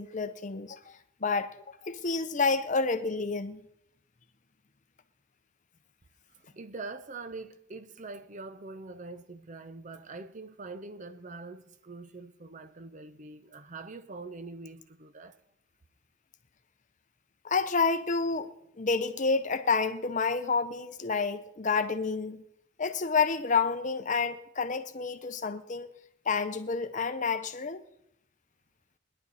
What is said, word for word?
simpler things, but it feels like a rebellion. It does, and it it's like you're going against the grind. But I think finding that balance is crucial for mental well-being. Uh, have you found any ways to do that? I try to dedicate a time to my hobbies like gardening. It's very grounding and connects me to something tangible and natural.